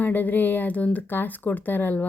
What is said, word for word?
ಮಾಡಿದ್ರೆ ಅದೊಂದು ಕಾಸು ಕೊಡ್ತಾರಲ್ವ,